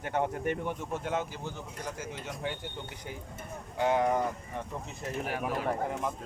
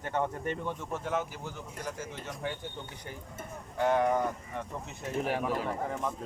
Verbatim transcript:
যেটা হচ্ছে দেবীগঞ্জ উপজেলা দেবীগঞ্জ উপজেলাতে দুইজন হয়েছে চব্বিশেই চব্বিশে গণভোটের মাধ্যমে